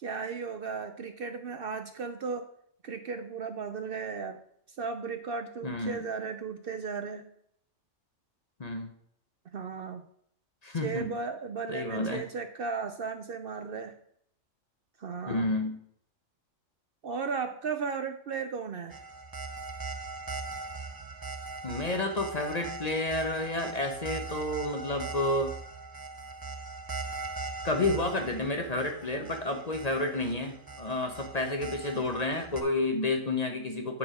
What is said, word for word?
क्या ही होगा क्रिकेट में आजकल तो। क्रिकेट पूरा बदल गया यार। सब रिकॉर्ड टूटते जा रहे टूटते जा रहे। हम्म। हाँ। छह ब- बल्ले सही में बात है। छह छक्का आसान से मार रहे। हाँ। हम्म। और आपका फेवरेट प्लेयर कौन है? मेरा तो फेवरेट प्लेयर यार ऐसे तो मतलब कभी हुआ करते थे मेरे फेवरेट प्लेयर, बट अब कोई फेवरेट नहीं है। अ, सब पैसे के पीछे दौड़ रहे हैं, कोई देश दुनिया की किसी को